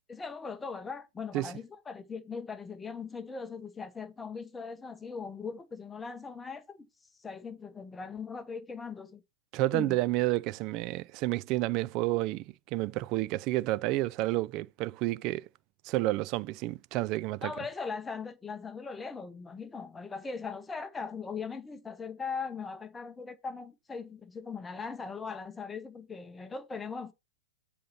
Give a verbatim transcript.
Ese me molotó, ¿verdad? Bueno, Sí, para mí sí. eso me, parecía, me parecería mucho ayuda, o sea, si se acerca un bicho de eso así, o un grupo, pues si uno lanza una de esas, pues ahí se entretendrán un rato ahí quemándose. Yo tendría miedo de que se me, se me extienda a mí el fuego y que me perjudique, así que trataría de usar algo que perjudique solo a los zombies, sin chance de que me No, por ataquen. eso, lanzando, lanzándolo lejos, me imagino, algo así, o sea, no cerca, pues, obviamente si está cerca me va a atacar directamente, o sea, y parece como una lanza, no lo va a lanzar eso porque ahí nos tenemos,